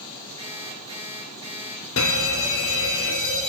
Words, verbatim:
(no speech)